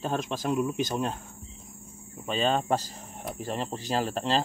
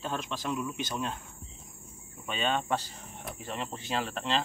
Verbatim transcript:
kita harus pasang dulu pisaunya supaya pas pisaunya posisinya letaknya